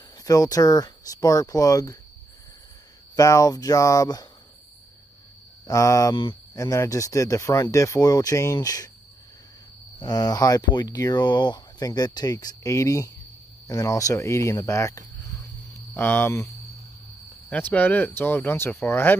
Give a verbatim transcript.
filter, spark plug, valve job, um, and then I just did the front diff oil change, uh, Hypoid gear oil. I think that takes eighty, and then also eighty in the back. Um, that's about it. That's all I've done so far. I haven't